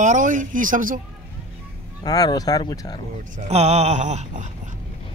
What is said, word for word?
આરો ઈ સમજો આરો સારું કુછ આરો હા હા હા